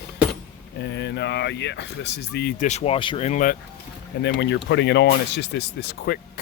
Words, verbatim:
And uh, yeah, this is the dishwasher inlet. And then when you're putting it on, it's just this, this quick